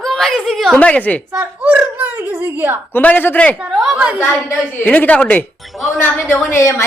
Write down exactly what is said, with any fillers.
coma গেছে কি coma গেছে স্যার উর মানে গেছে কি কোমা গেছে রে স্যার ও গেছে ইনো কিটা করদে ও না আপনি দেখুন এই